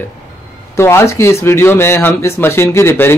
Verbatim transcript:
तो आज की इस वीडियो में हम इस मशीन की रिपेयरिंग